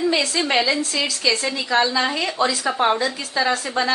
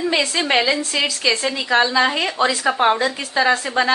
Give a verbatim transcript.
में से melon seeds कैसे निकालना है और इसका पाउडर किस तरह से बना